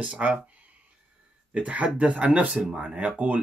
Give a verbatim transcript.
تسعة يتحدث عن نفس المعنى، يقول